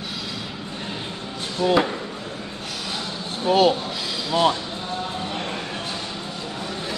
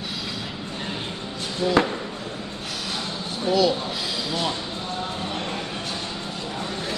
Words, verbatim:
Four. Four. Come on.